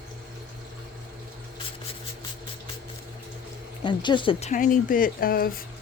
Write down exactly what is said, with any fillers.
And just a tiny bit of